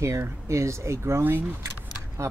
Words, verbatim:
Here is a growing